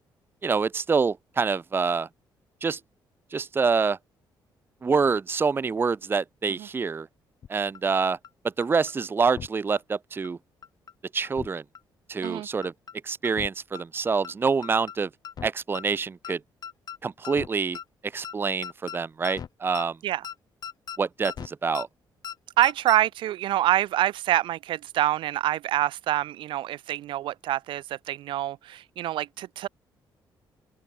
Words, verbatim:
you know, it's still kind of uh, just just uh, words, so many words that they Mhm. hear, and uh, but the rest is largely left up to the children to Mhm. sort of experience for themselves. No amount of explanation could completely explain for them, right? Um, Yeah. what death is about. I try to, you know, I've I've sat my kids down and I've asked them, you know, if they know what death is, if they know, you know, like to to